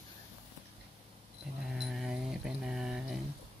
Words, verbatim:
ไปไหนไปไหน